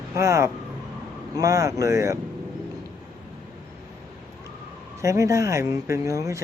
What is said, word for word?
ภาพมากเลยอ่ะใช้ไม่ได้มันเป็นเงินไม่